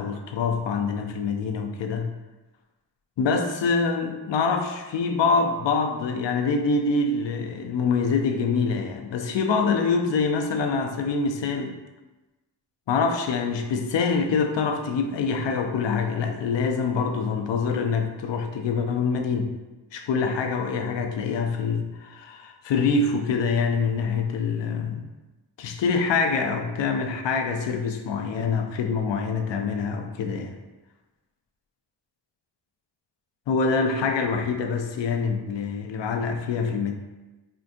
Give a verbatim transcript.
الاختراق عندنا في المدينة وكده. بس معرفش في بعض بعض يعني دي دي دي المميزات الجميلة يعني، بس في بعض العيوب زي مثلا على سبيل المثال معرفش يعني مش بالسهل كده بتعرف تجيب أي حاجة وكل حاجة، لأ لازم برضو تنتظر إنك تروح تجيبها من المدينة. مش كل حاجة وأي حاجة هتلاقيها في ال... في الريف وكده يعني، من ناحية ال... تشتري حاجة أو تعمل حاجة سيرفيس معينة أو خدمة معينة تعملها أو كده يعني. هو ده الحاجة الوحيدة بس يعني اللي اللي بعلق فيها في المدينة.